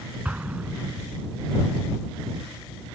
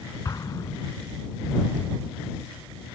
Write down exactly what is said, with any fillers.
(no speech)